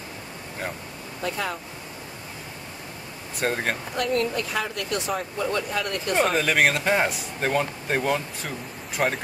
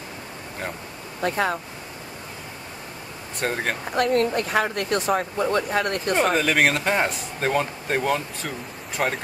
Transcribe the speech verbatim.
Yeah. Like how? Say that again. I mean, like, how do they feel sorry? What? What? How do they feel well, sorry? They're living in the past. They want. They want to try to